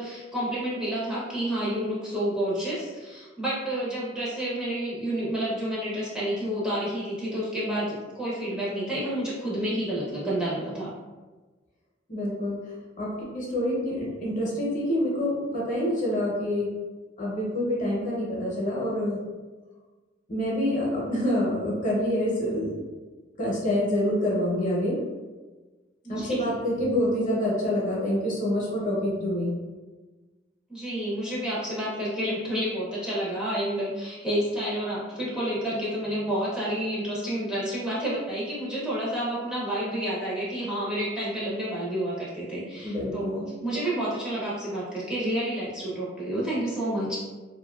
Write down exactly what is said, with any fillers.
Complement मिला था कि हाँ, you look so gorgeous. But जब ड्रेस से मेरी यूनि मतलब जो मैंने ड्रेस पहनी थी वो उतार ही दी थी, तो उसके बाद कोई फीडबैक नहीं था। इवन मुझे खुद में ही गलत ल गंदा लगा था। बिल्कुल। आपकी स्टोरी इतनी इन इंटरेस्टिंग थी कि मेरे को पता ही नहीं चला कि अ, बिल्कुल भी टाइम का नहीं पता चला और मैं भी अ, अपना कर्ली हेयर्स का स्टाइल ज़रूर करवाऊँगी आगे। आपसे जी। बात करके बहुत ही ज़्यादा अच्छा लगा। Thank you so much for talking to me. जी, मुझे भी आपसे बात करके लिटरली बहुत अच्छा लगा। एंड हेयर स्टाइल और आउटफिट को लेकर के तो मैंने बहुत सारी इंटरेस्टिंग इंटरेस्टिंग बातें बताई कि मुझे थोड़ा-सा अब अपना वाइब भी याद आ गया कि हाँ, मेरे एक टाइम पे लंबे बाल भी हुआ करते थे। तो बिल्कुल। मुझे भी बहुत अच्छा लगा आपसे बात करके। Really likes to talk to you. Thank you so much.